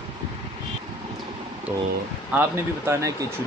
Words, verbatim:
तो आपने भी बताना है कि